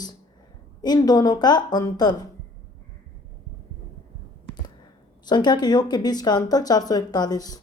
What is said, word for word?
इन दोनों का अंतर, संख्या के योग के बीच का अंतर चार सौ इकतालीस।